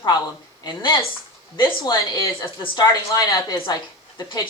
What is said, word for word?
problem. And this, this one is, the starting lineup is like the pitch